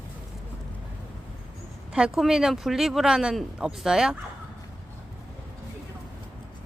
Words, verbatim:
달콤이는 분리브라는 없어요?